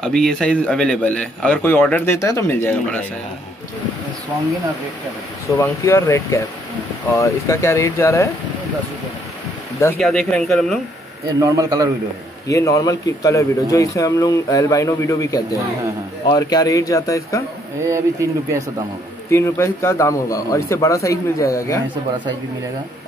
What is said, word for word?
अभी ये size available है, अगर कोई ऑर्डर देता है तो मिल जाएगा बड़ा साइज। स्वांगिन और रेड कैप, सोवंकी और रेड कैप, और इसका क्या रेट जा रहा है? दस रुपये। दस क्या देख रहे हैं अंकल हम लोग? ये नॉर्मल कलर वीडियो है, ये नॉर्मल कलर वीडियो जो इसे हम लोग एल्बाइनो वीडियो भी कहते हैं। हाँ, हाँ। और क्या रेट जाता है इसका? ये अभी तीन रुपये ऐसा दाम होगा, तीन रुपये का दाम होगा। और इससे बड़ा साइज मिल जाएगा क्या? इससे बड़ा साइज भी मिलेगा।